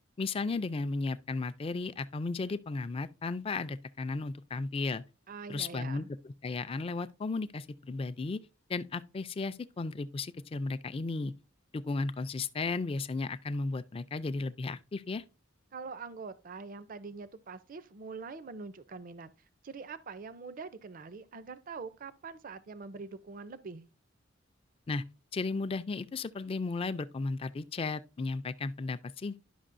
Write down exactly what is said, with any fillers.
Misalnya dengan menyiapkan materi atau menjadi pengamat tanpa ada tekanan untuk tampil. Ah, Terus iya bangun ya. kepercayaan lewat komunikasi pribadi dan apresiasi kontribusi kecil mereka ini. Dukungan konsisten biasanya akan membuat mereka jadi lebih aktif ya. Kalau anggota yang tadinya tuh pasif mulai menunjukkan minat, ciri apa yang mudah dikenali agar tahu kapan saatnya memberi dukungan lebih? Nah, ciri mudahnya itu seperti mulai berkomentar di chat, menyampaikan pendapat singkat,